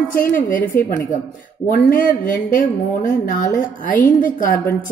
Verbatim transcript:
Chain verify பண்ணிக்கோ. ஒன்று ரெண்டு மூணு நாலு ஐந்து கார்பன்